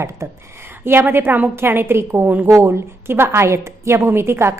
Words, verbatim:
काढतात. यामध्ये प्रामुख्याने त्रिकोण, गोल किंवा आयत या भूमिती